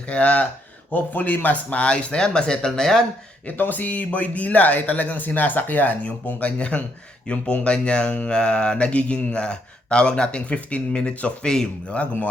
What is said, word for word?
Kaya hopefully mas maayos na yan, masettle na yan. Itong si Boy Dila ay talagang sinasakyan yung pong kanyang yung pong kanyang uh, nagiging uh, tawag nating fifteen minutes of fame, diba? Gumawa